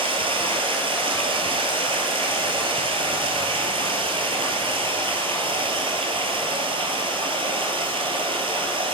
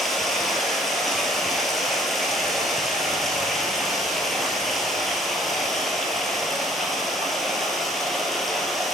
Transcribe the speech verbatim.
(no speech)